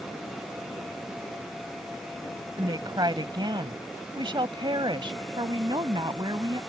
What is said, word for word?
And they cried again, We shall perish, for we know not where we